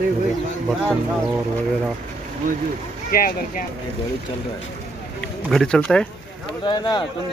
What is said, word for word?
बर्तन और वगैरह। क्या क्या घड़ी चल रहा है? घड़ी चलता है? चल रहा है ना तुम